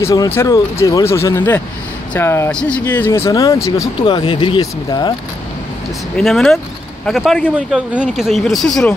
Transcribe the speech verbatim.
그래서 오늘 새로 이제 멀리서 오셨는데, 자, 신시계 중에서는 지금 속도가 굉장히 느리게 했습니다. 왜냐면은 아까 빠르게 보니까 우리 회원님께서 이거를 스스로